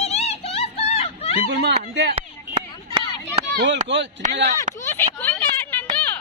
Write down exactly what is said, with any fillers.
simple మా అంతే cool cool చిన్నగా